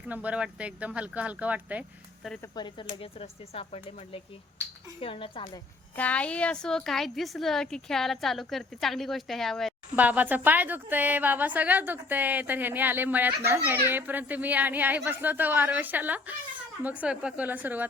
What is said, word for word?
एक नंबर वाटतं, एकदम हलकं हलकं वाटतंय. तर इथं परीचं लगेच रस्ते सापडले, म्हणले की खेळणं चालू आहे. काही असो, काय दिसलं की खेळायला चालू करते, चांगली गोष्ट आहे. ह्या वेळेस बाबाचा पाय दुखतंय, बाबा सगळं दुखतंय. तर ह्याने आले मळ्यातनं, ह्याने येईपर्यंत मी आणि आई बसलो होतो वारवशाला. मग स्वयंपाकाला सुरुवात